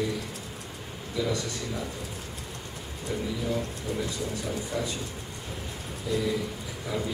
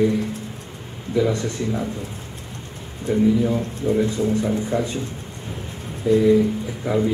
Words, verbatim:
del asesinato del niño Lorenzo González Cacho. Eh, está bien.